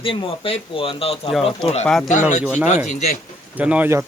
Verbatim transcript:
Tìm một bếp của tàu thọ có là là chỉ cho chín dây cho nó giọt